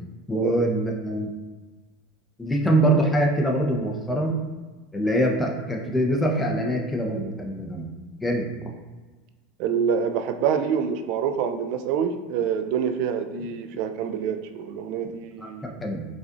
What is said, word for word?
وال- دي كان برضو حاجه كده برضو مؤخرا، اللي هي بتاعت كانت بتظهر في اعلانات كده برضو، كان جامد. اللي بحبها ليهم مش معروفة عند الناس قوي، آه، الدنيا فيها دي فيها كام بلياتشو، الأغنية دي كان حلو.